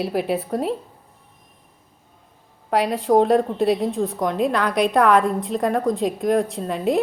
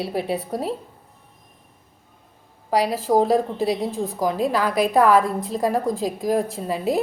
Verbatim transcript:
వేలు పెట్టేసుకుని పైన షోల్డర్ కుట్టు దగ్గర చూసుకోండి. నాకైతే ఆరు ఇంచుల కన్నా కొంచెం ఎక్కువే వచ్చిందండి.